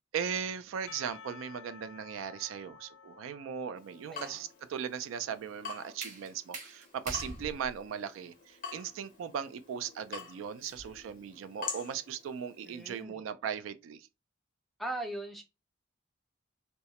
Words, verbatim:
Eh, for example, may magandang nangyari sa'yo sa buhay mo or may yung kas katulad ng sinasabi mo, yung mga achievements mo, mapasimple man o malaki, instinct mo bang i-post agad yon sa social media mo o mas gusto mong i-enjoy Hmm. muna privately? Ah, yun